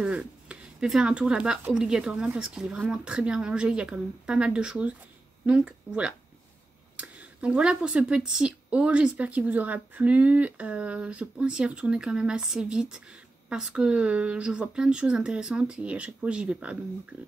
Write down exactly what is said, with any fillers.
Je vais faire un tour là-bas obligatoirement parce qu'il est vraiment très bien rangé. Il y a quand même pas mal de choses. Donc voilà. Donc voilà pour ce petit haul. J'espère qu'il vous aura plu. Euh, je pense y retourner quand même assez vite. Parce que je vois plein de choses intéressantes et à chaque fois j'y vais pas. Donc euh,